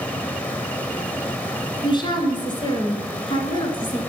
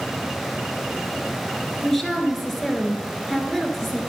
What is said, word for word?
We shall necessarily have little to say